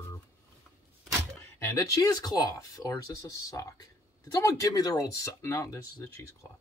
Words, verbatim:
And a cheesecloth. Or is this a sock? Did someone give me their old sock? No, this is a cheesecloth.